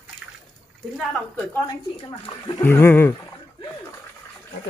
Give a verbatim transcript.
Tính ra bằng tuổi con anh chị cơ mà.